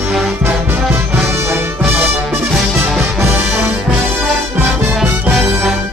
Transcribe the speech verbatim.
(no speech)